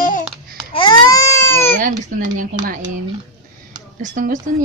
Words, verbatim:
Ayan, gusto na niyang kumain. Gustong gusto niya.